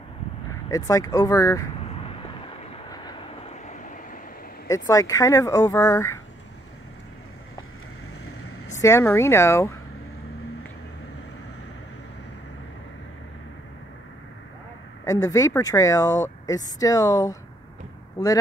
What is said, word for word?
It's like over, it's like kind of over San Marino. And the vapor trail is still lit up.